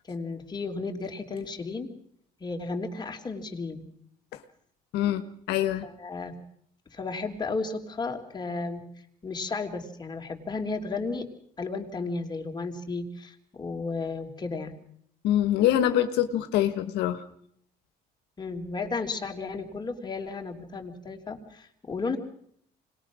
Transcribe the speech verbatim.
كان في اغنيه جرح تاني لشيرين، هي غنتها احسن من شيرين. امم ايوه. آه، فبحب قوي صوتها ك مش شعبي بس، يعني بحبها ان هي تغني الوان تانية زي رومانسي و- وكده يعني. امم ليها نبرة صوت مختلفة بصراحة. مم. بعيد عن الشعب يعني كله، فهي لها نبرتها المختلفة ولون